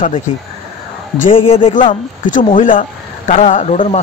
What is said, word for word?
দেখি। যেয়ে গিয়ে দেখলাম কিছু মহিলা তারা রোডের